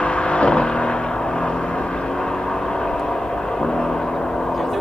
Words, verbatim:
(no speech)